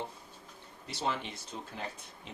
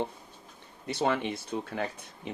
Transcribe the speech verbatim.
This one is to connect in